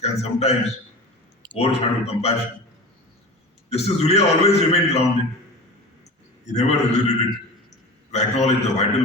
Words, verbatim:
can sometimes overshadow compassion. Justice Dhulia always remained grounded. He never hesitated to acknowledge the vital